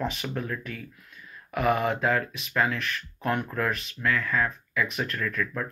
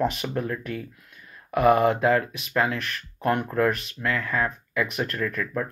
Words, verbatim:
possibility uh, that Spanish conquerors may have exaggerated, but